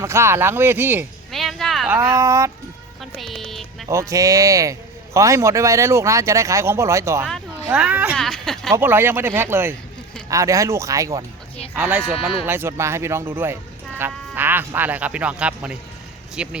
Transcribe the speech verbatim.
ค่าหลังเวทีแม่จ้าคอนเฟกนะคะโอเคขอให้หมดไวๆได้ลูกนะจะได้ขายของพ่อหลอยต่อของพ่อหลอยยังไม่ได้แพ็คเลยเอาเดี๋ยวให้ลูกขายก่อนเอาไลฟ์สดมาลูกไลฟ์สดมาให้พี่น้องดูด้วยครับอ่ะมาเลยครับพี่น้องครับมาดิคลิปนี้